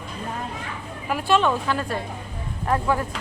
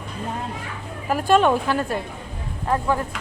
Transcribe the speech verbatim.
তাহলে চলো ওইখানে যাই একবারে